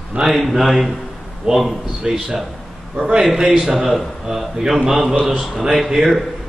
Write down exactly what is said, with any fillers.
nine nine one three seven. We're very pleased to have uh, a young man with us tonight here